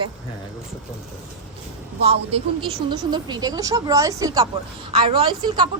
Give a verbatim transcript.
হ্যাঁ এগুলো সব কম। ওয়াও দেখুন কি সুন্দর সুন্দর প্রিন্ট, এগুলো সব রয়্যাল সিল্ক কাপড়। আর রয়্যাল সিল্ক কাপড়